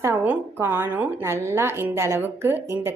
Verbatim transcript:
பாஸ்தாவும் கார்னும் நல்லா இந்த அளவுக்கு இந்த